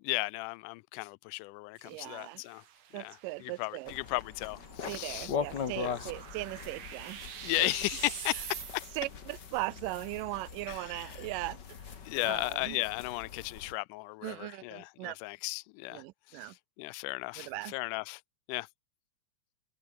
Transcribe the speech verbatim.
Yeah, no, I'm I'm kind of a pushover when it comes to Yeah, that, so, yeah, that's good, you could that's probably you good. could probably tell. Stay there, yeah, Walking on stay glass. stay stay in the safe zone. Yeah. Stay in the splash zone, you don't want you don't wanna yeah. Yeah, I I Um yeah, I don't wanna catch any shrapnel or whatever, Mm-mm, yeah, no no. thanks, yeah. Mm, no. Yeah, fair You're enough, the best. fair enough, yeah.